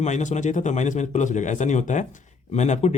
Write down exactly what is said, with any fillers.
Minus होना चाहिए था तो माइनस माइनस प्लस हो जाएगा, ऐसा नहीं होता है। मैंने आपको